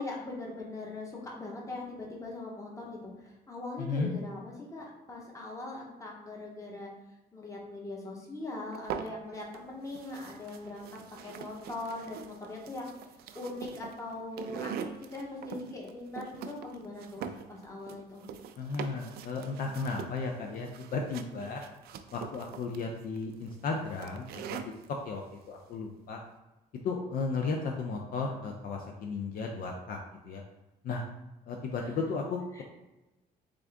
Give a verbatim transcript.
Kayak bener-bener suka banget ya tiba-tiba sama motor gitu. Awalnya Mhm. gara-gara apa sih, Kak? Pas awal entah gara-gara ngelihat media sosial, ada yang ngelihat temen nih, ada yang berangkat pakai motor dan motornya tuh yang unik atau asik gitu ya, terus jadi kayak minat gitu apa gimana tuh pas awal itu? Nah, eee, entah kenapa ya, Kak, ya, tiba-tiba waktu aku lihat di Instagram, atau di TikTok ya waktu itu aku lupa, itu, eee, ngelihat satu motor, eee, Kawasaki Ninja dua tak gitu ya. Nah, eee, tiba-tiba tuh aku ke